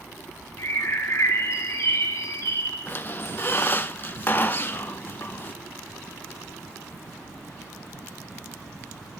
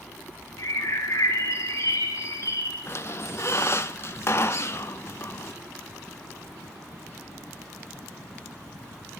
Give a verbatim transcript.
(no speech)